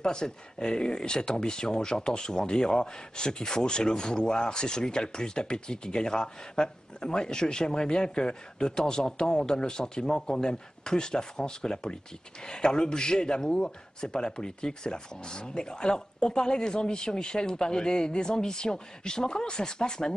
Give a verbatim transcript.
Pas cette, euh, cette ambition. J'entends souvent dire oh, ce qu'il faut, c'est le vouloir, c'est celui qui a le plus d'appétit qui gagnera. Ben, moi, j'aimerais bien que de temps en temps, on donne le sentiment qu'on aime plus la France que la politique. Car l'objet d'amour, c'est pas la politique, c'est la France. Mmh. D'accord. Alors, on parlait des ambitions, Michel, vous parliez oui. des, des ambitions. Justement, comment ça se passe maintenant ?